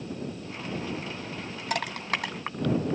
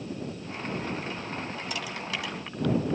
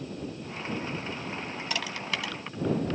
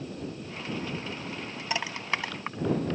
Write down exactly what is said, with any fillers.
(no speech)